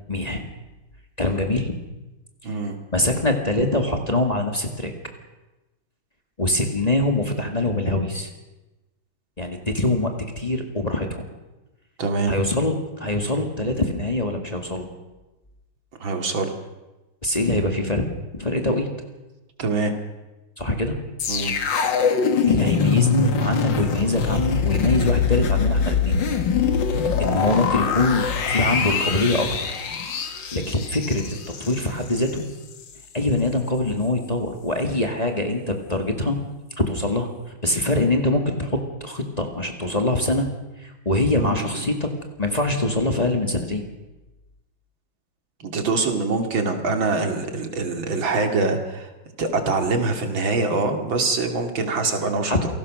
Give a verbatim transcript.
مياه. كلام جميل. مم. مسكنا التلاتة وحطيناهم على نفس التراك وسبناهم وفتحنا لهم الهويس، يعني اديت لهم وقت كتير وبراحتهم. تمام. هيوصلوا هيوصلوا التلاتة في النهاية ولا مش هيوصلوا؟ هيوصلوا، بس ايه اللي هيبقى فيه فرق؟ فرق توقيت. تمام. صح كده؟ اللي هيميزني عنك ويميزك عنك ويميز واحد تالت عننا احنا الاتنين ان هو ممكن يكون في عنده القابلية اكتر. لكن فكرة التطوير في حد ذاته اي بني ادم قابل ان هو يتطور، واي حاجة انت بتارجتها هتوصل لها، بس الفرق ان انت ممكن تحط خطة عشان توصل لها في سنة وهي مع شخصيتك ما ينفعش توصل لها في اقل من سنتين. انت تقصد ان ممكن ابقى انا ال ال ال الحاجة ت- اتعلمها في النهاية، اه بس ممكن حسب انا حتى وشاطر